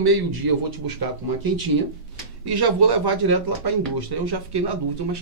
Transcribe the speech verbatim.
Meio-dia eu vou te buscar com uma quentinha e já vou levar direto lá para a indústria. Eu já fiquei na dúvida, mas